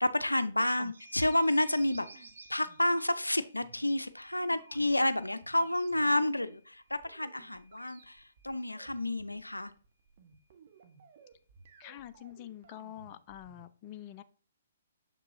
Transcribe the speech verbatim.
รับประทานบ้างเชื่อว่ามันน่าจะมีแบบพักบ้างสักสิบนาทีสิบห้านาทีอะไรแบบนี้เข้าห้องน้ำหรือรับประทานอาหารบ้างตรงนี้ค่ะมีไหมคะค่ะจริงๆก็เอ่อมีนะ